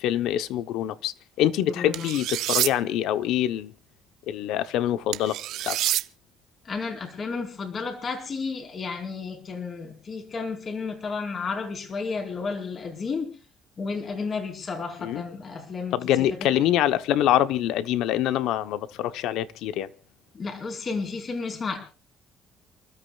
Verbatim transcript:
فيلم اسمه جرون ابس. انتي بتحبي تتفرجي عن ايه او ايه ال... الافلام المفضله بتاعتك؟ انا الافلام المفضله بتاعتي يعني كان في كام فيلم طبعا عربي شويه اللي هو القديم، والاجنبي بصراحه مم. كان افلام طب جن... كتيره جدا. كلميني على الافلام العربي القديمه، لان انا ما ما بتفرجش عليها كتير يعني. لا بص، يعني في فيلم اسمه